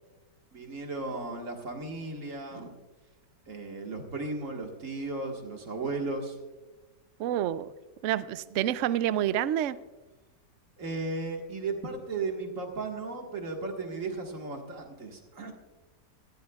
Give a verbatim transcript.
Vinieron la familia, eh, los primos, los tíos, los abuelos. Uh, una- ¿tenés familia muy grande? Eh, y de parte de mi papá no, pero de parte de mi vieja somos bastantes.